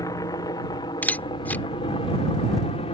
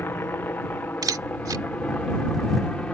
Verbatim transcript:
(no speech)